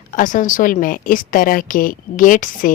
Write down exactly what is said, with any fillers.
आसनसोल में इस तरह के गेट से